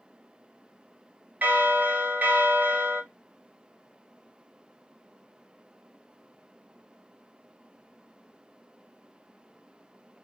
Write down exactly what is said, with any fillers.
(no speech)